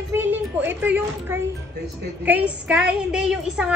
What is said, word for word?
Feeling ko, ito yung kay, kay Sky. Hindi, yung isa nga